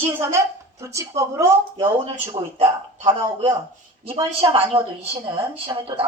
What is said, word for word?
시에서는 도치법으로 여운을 주고 있다. 다 나오고요. 이번 시험 아니어도 이 시는 시험에 또 나옵니다.